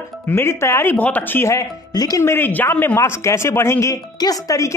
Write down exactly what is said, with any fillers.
मेरी तैयारी बहुत अच्छी है, लेकिन मेरे एग्जाम में मार्क्स कैसे बढ़ेंगे, किस तरीके